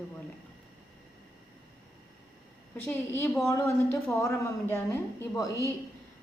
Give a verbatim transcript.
ഇതുപോലെ. പക്ഷേ ഈ ബോൾ വന്നിട്ട് ഫോർ എം എമ്മിൻ്റെ ആണ്. ഈ ബോ ഈ